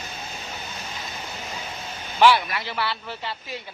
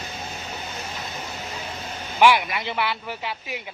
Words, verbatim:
บ้ากำลังจะบานเพื่อการเตี้ยนกัน